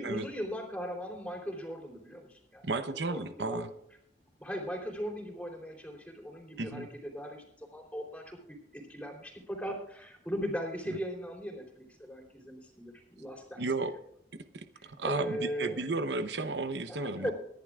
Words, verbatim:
Evet. Uzun yıllar kahramanım Michael Jordan'dı, biliyor musun? Yani Michael Jordan? Aa. Hayır, Michael Jordan gibi oynamaya çalışır, onun gibi hareket eder. İşte zamanında ondan çok büyük etkilenmiştik. Fakat bunun bir belgeseli yayınlandı ya Netflix'te, belki izlemişsindir. Last Dance. Yok. Aa, ee, biliyorum öyle bir şey ama onu izlemedim. Evet.